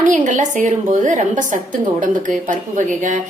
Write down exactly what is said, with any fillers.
தானியங்கள்ல சேரும் போது ரொம்ப சத்துங்க உடம்புக்கு. பருப்பு வகைகள்,